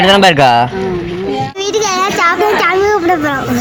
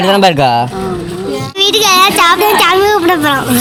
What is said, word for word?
பாருக்கா வீட்டுக்கு சாப்பிட்டு சாப்பிட்டு கூப்பிட போறோம்.